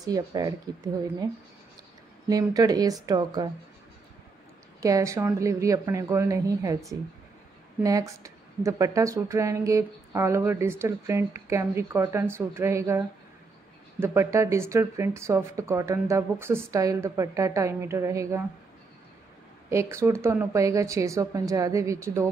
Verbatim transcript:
ਸੀ ਆਪਾਂ ਐਡ ਕੀਤੇ ਹੋਏ ਨੇ। ਲਿਮਟਿਡ ਇਹ ਸਟਾਕ ਆ, ਕੈਸ਼ ਔਨ ਡਿਲੀਵਰੀ ਆਪਣੇ ਕੋਲ ਨਹੀਂ ਹੈ ਜੀ। ਨੈਕਸਟ ਦੁਪੱਟਾ ਸੂਟ ਰਹਿਣਗੇ all over digital print Camry cotton suit ਰਹੇਗਾ। ਦੁਪੱਟਾ ਡਿਜੀਟਲ ਪ੍ਰਿੰਟ ਸੌਫਟ ਕਾਟਨ ਦਾ ਬੁਕਸ ਸਟਾਈਲ ਦੁਪੱਟਾ ਢਾਈ ਮੀਟਰ ਰਹੇਗਾ। ਇੱਕ ਸੂਟ ਤੁਹਾਨੂੰ ਪਏਗਾ ਛੇ ਸੌ ਪੰਜਾਹ ਦੇ ਵਿੱਚ। ਦੋ